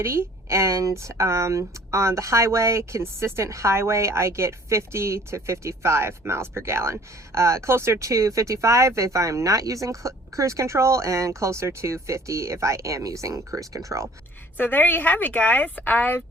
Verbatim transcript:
and um, on the highway, consistent highway, I get fifty to fifty-five miles per gallon. Uh, closer to fifty-five if I'm not using cruise control, and closer to fifty if I am using cruise control. So there you have it, guys. I've